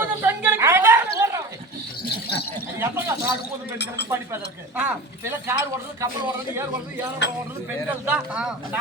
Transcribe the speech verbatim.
பெண்களுக்கு படிப்பதற்கு கார் ஓடுறது கப்பல் ஓடுறது ஏர் ஓடுறது ஏர் ஓடுறது பெண்கள் தான்.